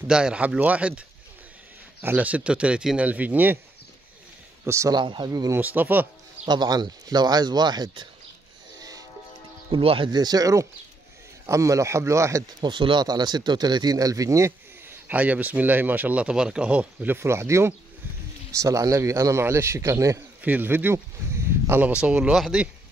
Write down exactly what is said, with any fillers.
داير حبل واحد على ستة وثلاثين ألف جنيه بالصلاة على الحبيب المصطفى. طبعا لو عايز واحد كل واحد له سعره، اما لو حبل واحد مفصولات على ستة وثلاثين ألف جنيه حاجه بسم الله ما شاء الله تبارك. اهو بلفوا لوحديهم بالصلاة على النبي. انا معلش كان ايه في الفيديو انا بصور لوحدي